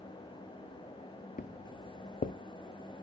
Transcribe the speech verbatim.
(no speech)